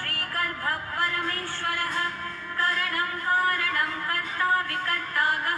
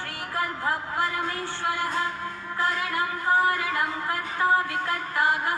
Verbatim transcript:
श्रीगर्भ परमेश्वरः करणं कारणं कर्ता विकर्ता